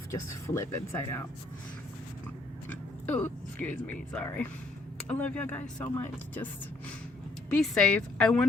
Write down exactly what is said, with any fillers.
just flip inside out. Oh, excuse me, sorry. I love y'all guys so much. Just be safe. I want